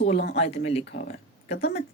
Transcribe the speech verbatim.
सोलह आयत में लिखा हुआ है। कहता मैं